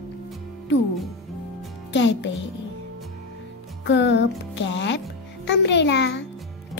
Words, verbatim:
two. Cape. Curb, cap, umbrella.